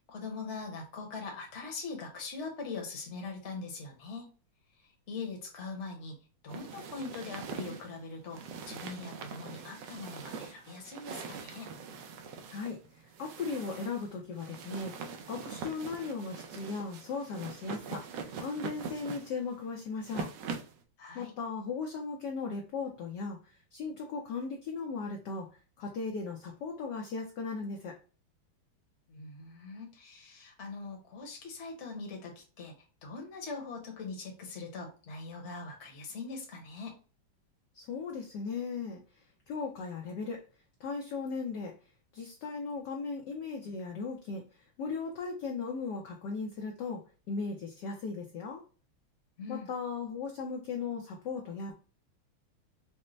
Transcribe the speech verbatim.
子供が学校から新しい学習アプリを勧められたんですよね。家で使う前にどんなポイントでアプリを比べると自分や子供に合ったものが選びやすいんですよね。はい、アプリを選ぶときはですね、学習内容の質や操作のしやすさ、安全性に注目をしましょう。はい。また、保護者向けのレポートや進捗管理機能もあると、家庭でのサポートがしやすくなるんです。うーん。あの、公式サイトを見るときって、どんな情報を特にチェックすると内容がわかりやすいんですかね。そうですね。教科やレベル、対象年齢、実際の画面イメージや料金、無料体験の有無を確認するとイメージしやすいですよ。また、うん。保護者向けのサポートや